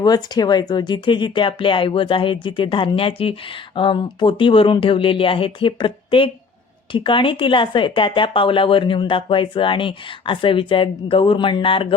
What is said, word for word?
ऐवज ठेवायचो. जिथे जिथे आपले ऐवज आहेत, जिथे धान्याची पोती भरून ठेवलेली आहेत, हे प्रत्येक ठिकाणी तिला असं त्या त्या पावलावर नेऊन दाखवायचं आणि असं विचार गौर म्हणणार